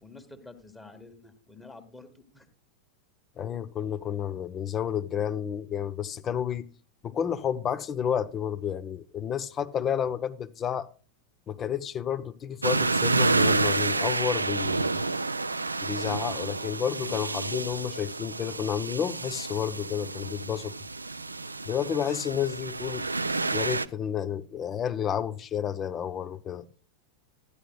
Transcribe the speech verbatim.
والناس تطلع تزعق لنا ونلعب برضه. ايوه كنا كنا بنزود الجيران جامد، بس كانوا بي بكل حب، عكس دلوقتي برضه. يعني الناس حتى اللي هي لما كانت بتزعق ما كانتش برضه بتيجي في وقت تسيبنا احنا لما بنأفور بي... بيزعقوا، لكن برضه كانوا حابين ان هم شايفين كده، كنا عاملين لهم حس برضه كده، كانوا بيتبسطوا. دلوقتي بحس الناس دي بتقول يا ريت ان العيال يلعبوا في الشارع زي الاول وكده.